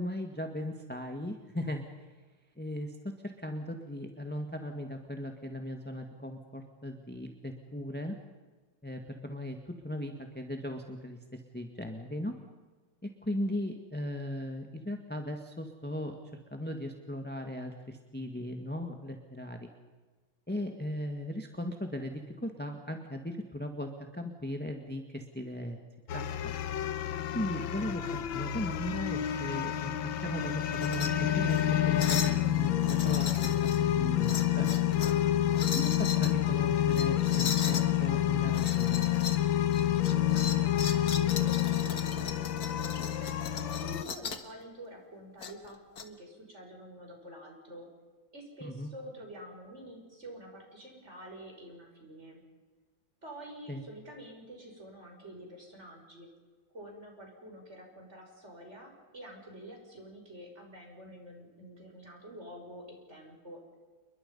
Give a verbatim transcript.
Mai già ben sai, ehm, sto cercando di allontanarmi da quella che è la mia zona di comfort di letture, ehm, perché ormai è tutta una vita che leggevo sempre gli stessi generi, no, e quindi, ehm, in realtà adesso sto cercando di esplorare altri stili, no, letterari e, ehm, riscontro delle difficoltà anche addirittura a volte a capire di che stile si tratta. Quindi volevo farti una domanda e se, ehm, partiamo da questa domanda semplice e poi magari se trovo anche qualche spunto, eh, come faccio a riconoscere se un testo mi dà Di solito la lettura racconta dei fatti che succedono uno dopo l'altro e mh-mh, spesso troviamo un inizio, una parte centrale e una fine. Poi sì, solitamente ci sono anche dei personaggi, con qualcuno che racconta la storia e anche delle azioni che avvengono in un in un determinato luogo e tempo.